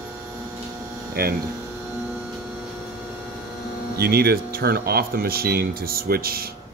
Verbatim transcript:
and you need to turn off the machine to switch